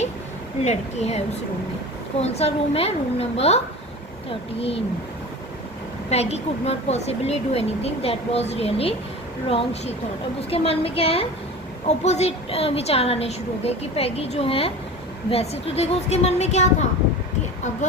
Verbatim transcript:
लड़के हैं उस रूम में। कौन सा रूम है? Room number thirteen. Peggy could not possibly do anything that was really wrong she thought. अब उसके मन में क्या है? ऑपोजिट विचार आने शुरू हो गए कि पैगी जो है, वैसे तो देखो उसके मन में क्या था कि अगर